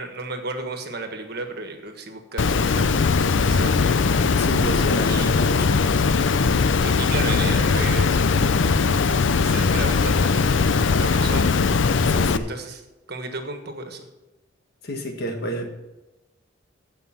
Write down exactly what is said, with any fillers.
No me acuerdo cómo se llama la película, pero yo creo que si buscas... Entonces, como que toca un poco de eso. Sí, sí, que después